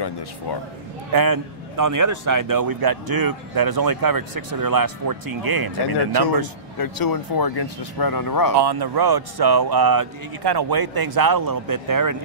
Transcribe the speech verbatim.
in this for. And on the other side, though, we've got Duke that has only covered six of their last fourteen games. I and mean, they're the numbers two and, they're two and four against the spread on the road. On the road, so uh, you kind of weigh things out a little bit there. And